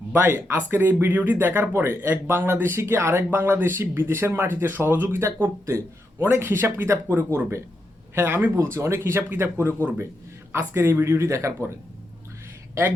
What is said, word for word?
ভাই আজকের এই ভিডিওটি দেখার পরে এক বাংলাদেশিকে আরেক বাংলাদেশি বিদেশের মাটিতে সহযোগিতা করতে অনেক হিসাব কিতাব করে করবে। হ্যাঁ আমি বলছি অনেক হিসাব কিতাব করে করবে আজকের এই ভিডিওটি দেখার পরে। এক